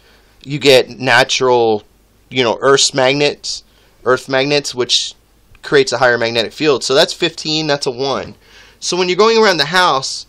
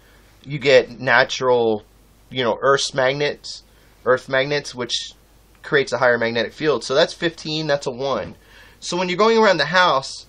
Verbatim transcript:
you get natural, you know, Earth magnets, Earth magnets, which creates a higher magnetic field. So that's fifteen, that's a one. So when you're going around the house,